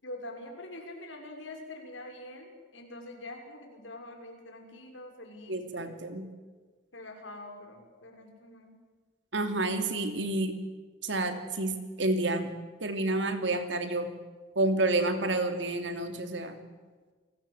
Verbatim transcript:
Yo también, porque es que al final del día se termina bien, entonces ya es como que tú te vas a dormir tranquilo, feliz, Exacto. relajado, pero de resto no. Ajá, y sí, y, o sea, si el día termina mal, voy a estar yo con problemas para dormir en la noche, o sea.